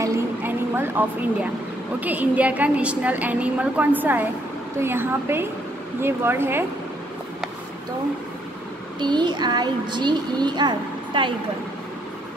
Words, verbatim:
Animal of India. Okay, India का national animal कौन सा है? तो यहाँ पे ये वर्ड है, तो T I ji E R, tiger.